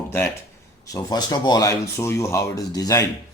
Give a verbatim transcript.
that. So first of all, I will show you how it is designed.